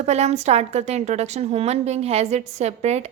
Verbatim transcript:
तो पहले हम स्टार्ट करते हैं introduction. Human being has its separate